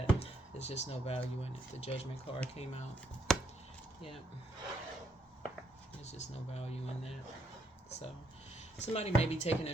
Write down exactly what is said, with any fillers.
There's just no value in it. The Judgment card came out. Yeah. There's just no value in that. So somebody may be taking a